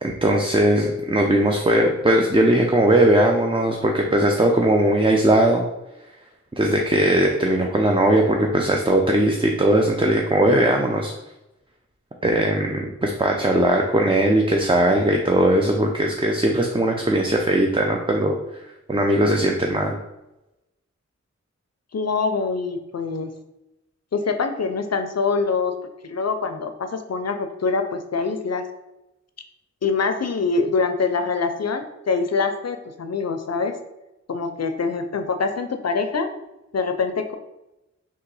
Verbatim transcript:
Entonces nos vimos, fue, pues yo le dije como, ve, veámonos, porque pues ha estado como muy aislado desde que terminó con la novia, porque pues ha estado triste y todo eso, entonces le dije como, ve, veámonos, em, pues para charlar con él y que salga y todo eso, porque es que siempre es como una experiencia feíta, ¿no? Cuando un amigo se siente mal. Claro, y pues que sepan que no están solos, porque luego cuando pasas por una ruptura, pues te aíslas. Y más si durante la relación te aislaste de tus amigos, ¿sabes? Como que te enfocaste en tu pareja, de repente